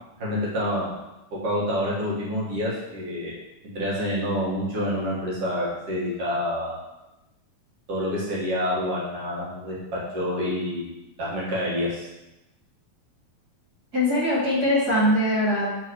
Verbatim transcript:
Realmente estaba un poco agotador estos últimos días. Eh, entré haciendo mucho en una empresa que se dedica a todo lo que sería aduana, despacho y las mercaderías. En serio, qué interesante, de verdad.